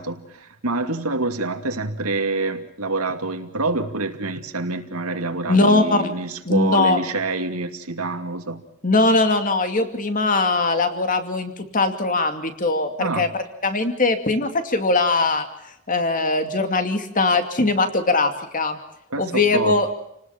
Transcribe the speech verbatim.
Ma giusto una curiosità, ma te hai sempre lavorato in proprio oppure prima inizialmente magari No, lavoravi in scuole, no. licei, università, non lo so. No, no, no, no, io prima lavoravo in tutt'altro ambito, perché Ah, praticamente prima facevo la, ehm, giornalista cinematografica, pensa un ovvero po'.